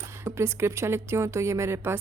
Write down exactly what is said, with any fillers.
prescription लिखती हूँ तो ये मेरे पास